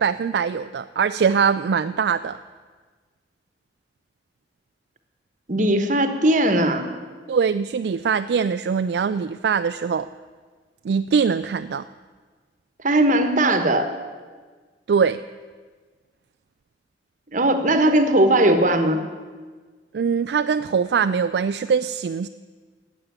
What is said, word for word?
百分百有的，而且它蛮大的。理发店啊？对，你去理发店的时候，你要理发的时候，一定能看到。它还蛮大的。对。然后，那它跟头发有关吗？嗯，它跟头发没有关系，是跟形